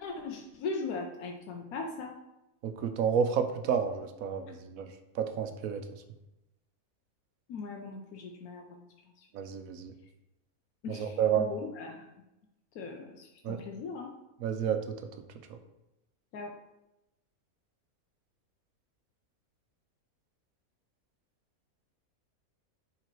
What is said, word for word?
Non, je veux jouer avec toi, mais pas ça. Donc, euh, t'en referas plus tard, hein, c'est pas grave, vas-y, là, je suis pas trop inspiré de toute façon. Ouais, moi non plus, j'ai du mal à avoir l'inspiration. Vas-y, vas-y. On s'en reverra. Bon, bah, te- ce fut un Ouais. plaisir, hein. Vas-y, à tout, à tout, ciao, ciao. Ciao.